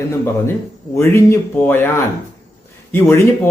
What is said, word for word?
എന്നും പറഞ്ഞ് ഒഴിഞ്ഞു പോയാൽ ഈ ഒഴിഞ്ഞു